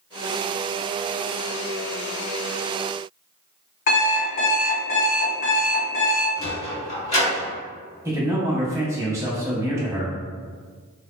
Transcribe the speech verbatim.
He could no longer fancy himself so near to her.